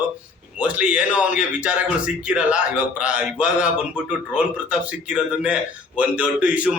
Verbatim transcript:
Mostly ಏನೋ ಅವನಿಗೆ ವಿಚಾರಗಳು ಸಿಕ್ಕಿರಲ್ಲ. ಇವಾಗ ಇವಾಗ ಬಂದ್ಬಿಟ್ಟು ಡ್ರೋನ್ ಪ್ರತಾಪ್ ಸಿಕ್ಕಿರೋದನ್ನೇ ಒಂದ್ ದೊಡ್ಡ ಇಶ್ಯೂ